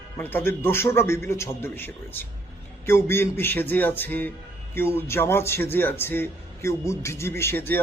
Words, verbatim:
মানে তাদের দোসররা বিভিন্ন ছদ্মবেশে রয়েছে। কেউ বিএনপি সেজে আছে, কেউ জামাত সেজে আছে, কেউ বুদ্ধিজীবী সেজে